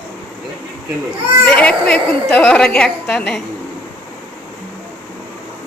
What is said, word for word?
ಬೇಕು ಬೇಕು ಅಂತ ಹೊರಗೆ ಹಾಕ್ತಾನೆ.